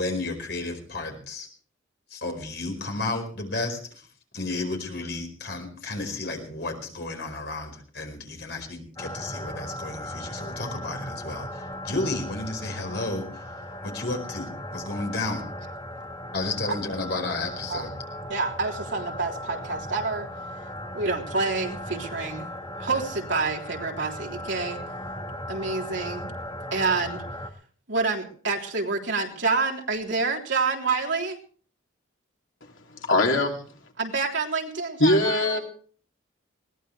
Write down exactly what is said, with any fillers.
when your creative parts of you come out the best, and you're able to really kind kind of see like what's going on around, and you can actually get to see where that's going in the future. So we'll talk about it as well. Julie, wanted to say hello. What you up to? What's going down? I was just telling John about our episode. Yeah, I was just on the best podcast ever, We Don't Play, featuring, hosted by Faber Abbasi Ike. Amazing. And what I'm actually working on, John, are you there? John Wiley? I am. I'm back on LinkedIn, John. Yeah.